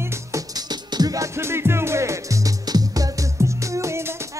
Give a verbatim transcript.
You got to be doing.